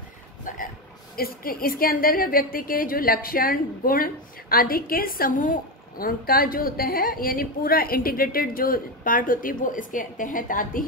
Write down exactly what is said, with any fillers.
इसके इसके अंदर व्यक्ति के जो लक्षण, गुण आदि के समूह का जो होता है, यानी पूरा इंटीग्रेटेड जो पार्ट होती है वो इसके तहत आती